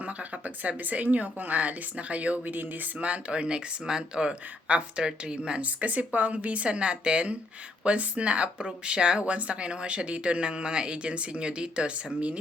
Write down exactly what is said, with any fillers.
makakapagsabi sa inyo kung aalis na kayo within this month or next month or after three months. Kasi po ang visa natin, once na-approve siya, once na kinuha siya dito ng mga agency nyo dito sa mini